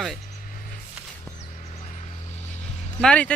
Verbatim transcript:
આવે મારી